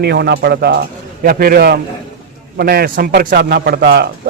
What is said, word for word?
नहीं होना पड़ता या फिर मैंने संपर्क साधना पड़ता।